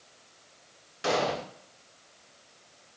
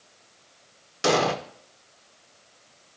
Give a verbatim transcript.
(no speech)